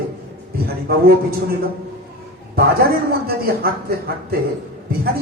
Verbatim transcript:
বিহারীবাবুও পিছু নিল। বাজারের মধ্যে দিয়ে হাঁটতে হাঁটতে বিহারী